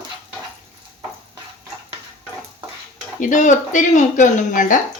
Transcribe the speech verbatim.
ഇത് ഒത്തിരി മൂക്കൊന്നും വേണ്ട,